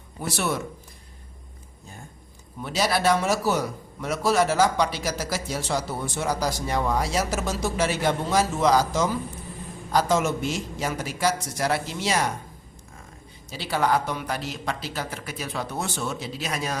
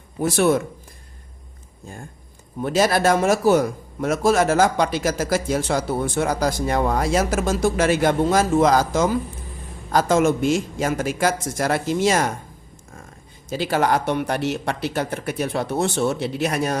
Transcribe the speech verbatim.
unsur. Ya. Kemudian ada molekul. Molekul adalah partikel terkecil suatu unsur atau senyawa yang terbentuk dari gabungan dua atom atau lebih yang terikat secara kimia. Nah, jadi kalau atom tadi partikel terkecil suatu unsur, jadi dia hanya